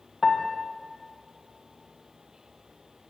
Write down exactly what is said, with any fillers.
(no speech)